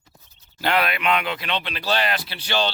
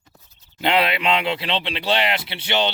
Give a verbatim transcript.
Now that Mongo can open the glass, can show